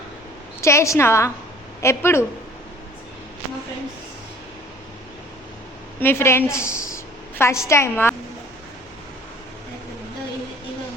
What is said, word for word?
చేసినావా? ఎప్పుడు? మీ friends first టైమా?